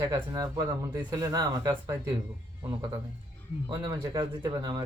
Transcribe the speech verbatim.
শেখ হাসিনার প্রধানমন্ত্রী ছেলে না, আমার কাজ পাইতে হইব, কোনো কথা নেই। অন্য মানুষের কাজ দিতে পারে না, আমার